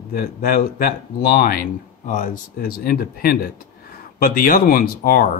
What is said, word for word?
that that, that line uh, is, is independent, but the other ones are.